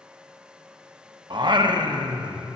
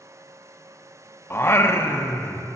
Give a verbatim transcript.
Arr!